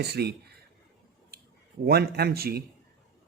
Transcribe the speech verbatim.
Obviously, one millimeter